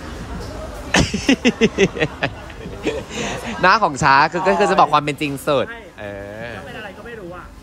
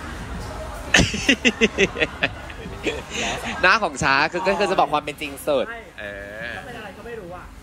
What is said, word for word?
หน้าของช้าคือก็คือจะบอกความเป็นจริงสุดแล้วเป็นอะไรก็ไม่รู้อ่ะ